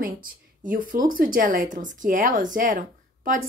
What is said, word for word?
E o fluxo de elétrons que elas geram pode